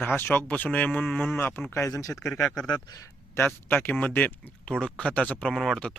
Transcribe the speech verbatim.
हा शॉक बसू नये म्हणून म्हणून आपण काही जण शेतकरी काय करतात, त्याच टाकीमध्ये थोडं खताचं प्रमाण वाढतं.